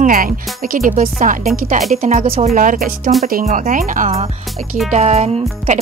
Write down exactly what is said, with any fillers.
Okey, dia besar dan kita ada tenaga solar kat situ, hampa tengok kan. Ah, okey, dan kat